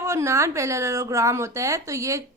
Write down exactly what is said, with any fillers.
वो non parallelogram होता है तो ये